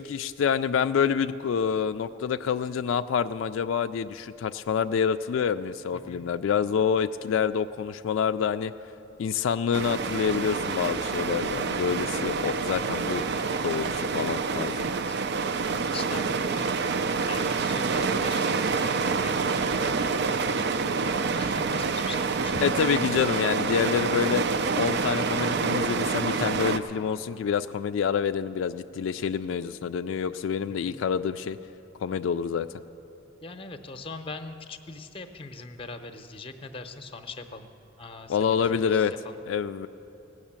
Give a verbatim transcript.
İşte hani ben böyle bir e, noktada kalınca ne yapardım acaba diye düşün tartışmalar da yaratılıyor ya mesela o filmler. Biraz da o etkilerde, o konuşmalarda hani insanlığını hatırlayabiliyorsun bazı şeylerde. Yani böylesi o zaten bir doğrusu falan tarzı. E tabii ki canım, yani diğerleri böyle on tane komedi filmi izlediysem bir tane böyle film olsun ki biraz komediye ara verelim, biraz ciddileşelim mevzusuna dönüyor. Yoksa benim de ilk aradığım şey komedi olur zaten. Yani evet, o zaman ben küçük bir liste yapayım bizim beraber izleyecek. Ne dersin, sonra şey yapalım. Aa, Valla seninle de bir olabilir, liste evet. yapalım. Ev,